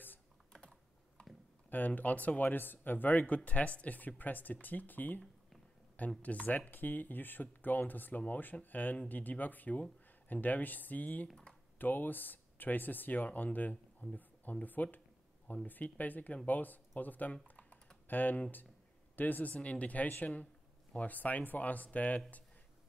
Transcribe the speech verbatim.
And also what is a very good test, if you press the T key and the Z key, you should go into slow motion and the debug view, and there we see those traces here on the on the on the foot, on the feet basically, on both both of them. And this is an indication or sign for us that